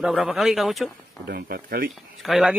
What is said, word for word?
Udah berapa kali Kang Ucu? Udah empat kali. Sekali lagi.